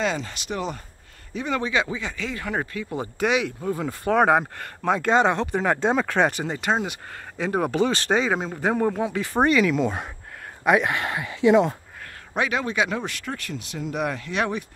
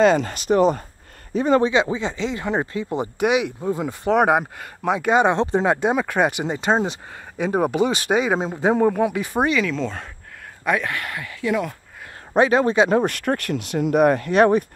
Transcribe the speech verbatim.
And still, even though we got we got eight hundred people a day moving to Florida, I'm, my God, I hope they're not Democrats and they turn this into a blue state. I mean, then we won't be free anymore. I, you know, right now we got no restrictions, and uh, yeah, we